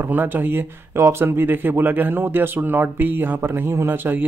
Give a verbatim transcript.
होना चाहिए। Option B देखिए बोला गया है no there should not be, यहाँ पर नहीं होना चाहिए।